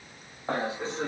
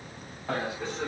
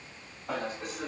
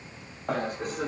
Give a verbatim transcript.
(no speech)